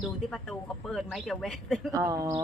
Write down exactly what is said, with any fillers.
ดูที่ประตูเขาเปิดไหมจะแวะ